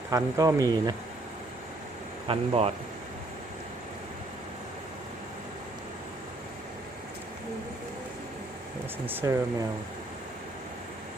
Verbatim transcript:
คันก็มีนะคันบอร์ดเซนเซอร์แมว